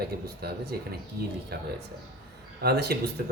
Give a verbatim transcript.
তাকে বুঝতে হবে যে এখানে কী লেখা হয়েছে, তাহলে সে বুঝতে